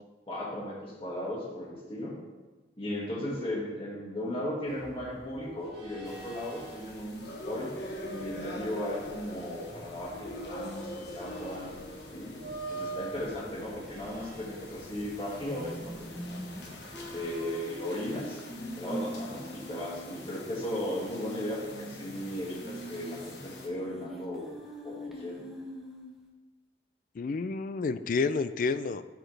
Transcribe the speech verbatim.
cuatro metros cuadrados por el estilo. Y entonces el, el, de un lado tienen un baño público y del otro lado tienen un dormitorio y en medio hay como trabajo y agua. Entonces está interesante, ¿no? Porque nada más tenemos así rápido, ¿no? Eh, orillas, ¿no? Y te vas. Y creo que eso es muy buena idea porque así evitas que la gente esté orinando por bien. Mm, entiendo, entiendo.